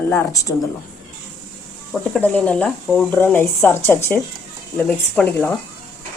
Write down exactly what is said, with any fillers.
நல்லா அரைச்சிட்டு வந்துடலாம். பொட்டுக்கடலையும் நல்லா பவுடராக நைஸாக அரைச்சாச்சு. இல்லை மிக்ஸ் பண்ணிக்கலாம்.